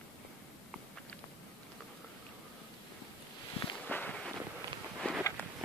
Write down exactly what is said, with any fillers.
(no speech)